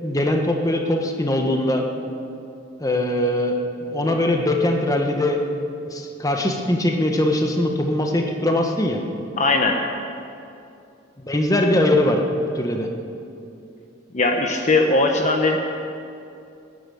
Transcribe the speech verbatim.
gelen top böyle top spin olduğunda Ee, ona böyle backhand rally'de karşı spin çekmeye çalışırsın da topu masaya tutturamazsın ya. Aynen. Benzer bir ayarı var bu türde de. Ya işte o açıdan da